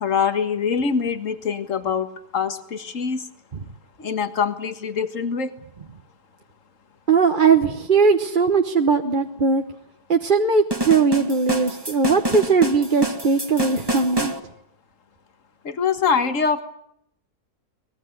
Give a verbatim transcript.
Harari really made me think about our species in a completely different way. Oh, I've heard so much about that book. It's on my to read list. Uh, What was your biggest takeaway from it? It was the idea of